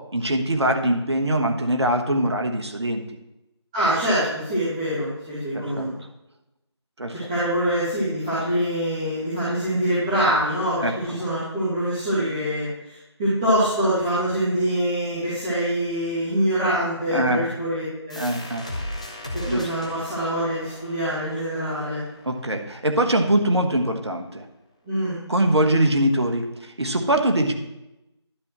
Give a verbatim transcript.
incentivare l'impegno e mantenere alto il morale dei studenti. Ah certo, sì è vero, sì, sì, quello Perfetto, cercare perfetto. pure sì, di farli di farli sentire bravi, no, perché ci Ecco, sono alcuni professori che piuttosto ti fanno sentì che sei "ignorante" tra eh, virgolette, eh, eh, e poi ti giusto. fanno passa la voglia di studiare in generale. Okay. E poi c'è un punto molto importante: Mh. coinvolgere i genitori. Il supporto dei ge